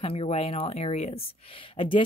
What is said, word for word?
come your way in all areas. Additionally,